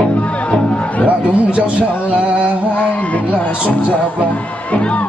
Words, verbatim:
大冬叫上来，你来睡觉吧。